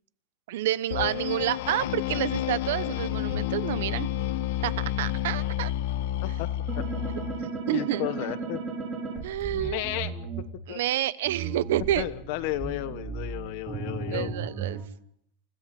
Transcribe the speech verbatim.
De nin a ningún lado. Ah, porque las estatuas o los monumentos no miran. Mi esposa. Me. Me. Dale, voy a, voy, voy, voy, voy, voy.